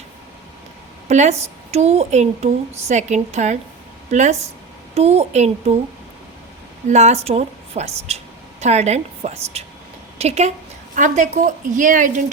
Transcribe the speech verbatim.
plus two into second third plus two into last और first, third and first. ठीक है, अब देखो ये आइडेंटिटी